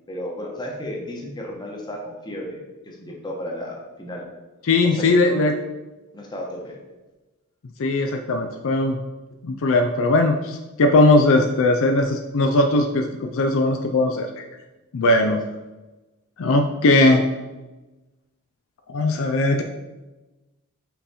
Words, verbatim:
Pero bueno, ¿sabes que dicen que Ronaldo estaba con fiebre, que se inyectó para la final? O Sí, sea sí, que de- no, de- no estaba a tope. sí, exactamente. Fue un, un problema. Pero bueno, pues, ¿qué podemos este, hacer neces- nosotros que, este, como seres humanos? ¿Qué podemos hacer? Sí, Bueno, exacto. ok. Vamos a ver.